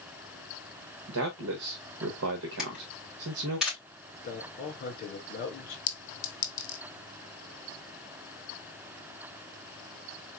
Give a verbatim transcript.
"Doubtless," replied the Count, "since no..." "Then all hunting of mountains..."